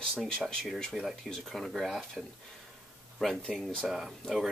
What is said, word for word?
slingshot shooters, we like to use a chronograph and run things uh, over